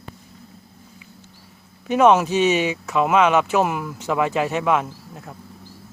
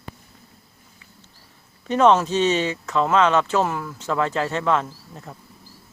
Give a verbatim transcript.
พี่น้องที่เข้ามารับชมสบายใจไทยบ้านนะครับ